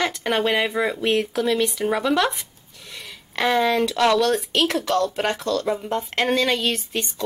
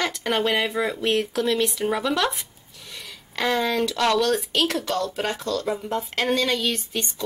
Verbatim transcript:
and I went over it with Glimmer Mist and Rub and Buff. And, oh, well, it's Inca Gold, but I call it Rub and Buff. And then I used this